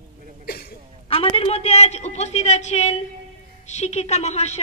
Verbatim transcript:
আমাদের মধ্যে আজ উপস্থিত আছেন শিক্ষিকা মহাশয়।